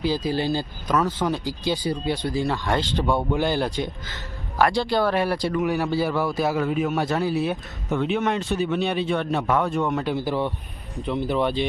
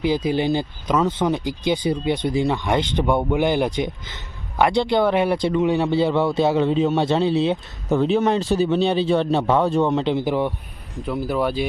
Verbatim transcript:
રૂપિયાથી લઈને ત્રણસો ને એક્યાસી રૂપિયા સુધીના હાઈસ્ટ ભાવ બોલાયેલા છે। આજે કેવા રહેલા છે ડુંગળીના બજાર ભાવ તે આગળ વિડીયોમાં જાણી લઈએ, તો વિડીયોમાં એન્ડ સુધી બન્યા રહીજો આજના ભાવ જોવા માટે મિત્રો। જો મિત્રો આજે